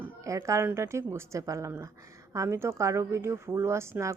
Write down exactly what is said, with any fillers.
এর কারণটা ঠিক বুঝতে পারলাম না। আমি তো কারো ভিডিও ফুল ওয়াচ না